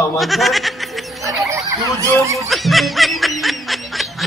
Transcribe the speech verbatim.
तू जो मुझसे